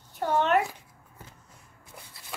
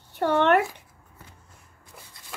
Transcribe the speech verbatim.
short